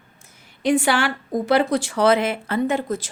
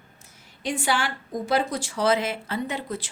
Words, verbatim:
इंसान ऊपर कुछ और है, अंदर कुछ